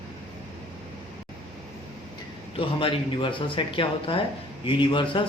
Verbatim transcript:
तो हमारी universal set क्या होता है? यूनिवर्सल